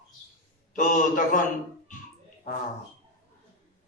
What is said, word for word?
তো তখন